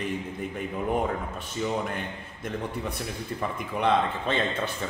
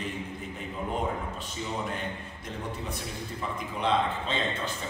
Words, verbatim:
dei, dei bei valori, una passione, delle motivazioni tutti particolari, che poi hai trasferito